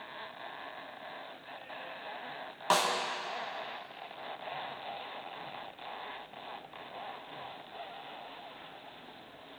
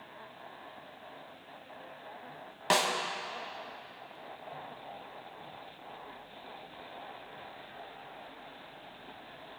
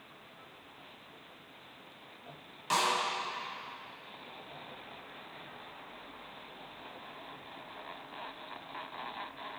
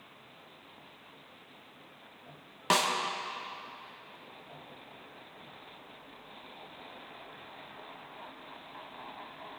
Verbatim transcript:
(no speech)